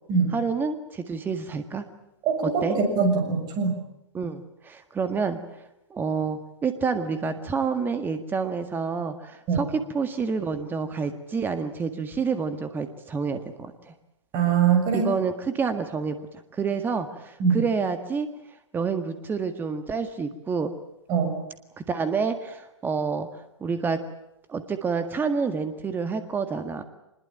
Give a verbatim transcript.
응. 하루는 제주시에서 살까? 어, 그것도 어때? 괜찮다. 어, 좋아. 응. 그러면 어, 일단 우리가 처음에 일정에서 어. 서귀포시를 먼저 갈지 아니면 제주시를 먼저 갈지 정해야 될 것 같아. 아, 그래. 이거는 크게 하나 정해보자. 그래서 응. 그래야지 여행 루트를 좀 짤 수 있고, 어, 그 다음에 어, 우리가 어쨌거나 차는 렌트를 할 거잖아.